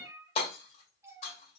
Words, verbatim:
(no speech)